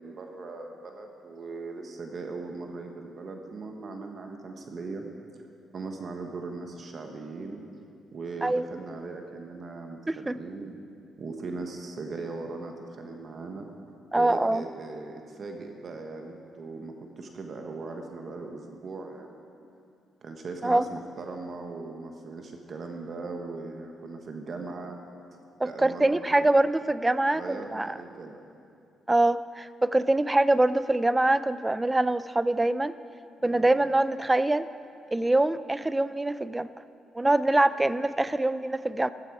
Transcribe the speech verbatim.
برّه البلد ولسه جاي أول مرّة ييجي البلد، المهم عملنا عليه تمثيلية، قمصنا عليه دور الناس الشعبيين، أيوه. ودخلنا عليه أكننا متخانقين، وفي ناس جاية ورانا تتخانق معانا، آه، آه. آآ اتفاجئ بقى يعني أنتم ما كنتوش كده، هو عرفنا بقى له أسبوع يعني، كان شايفنا ناس آه. محترمة وما فيناش الكلام ده، وكنا في الجامعة، لأ فكّرتني بحاجة مرّة برضه في الجامعة كنت غيّر مع عليه كده. آه، فكّرتني بحاجة برضه في الجامعة كنت باعملها أنا وصحابي دايمًا، كنا دايمًا نقعد نتخيّل اليوم آخر يوم لينا في الجامعة، ونقعد نلعب كإننا في آخر يوم لينا في الجامعة.